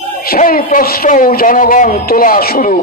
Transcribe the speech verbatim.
সেই প্রশ্ন জনগণ তোলা শুরু